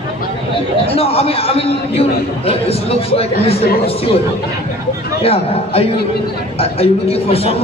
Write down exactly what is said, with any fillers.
No, I mean, I mean, you. Uh, it looks like Mister Rod Stewart. Yeah. Are you? Are you looking for someone?